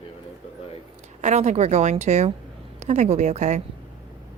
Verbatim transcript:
doing it, but like... I don't think we're going to. I think we'll be okay.